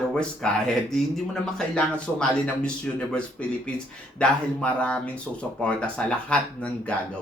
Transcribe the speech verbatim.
followers ka, eh, hindi mo naman kailangan sumali ng Miss Universe Philippines dahil maraming susuporta sa lahat ng galaw.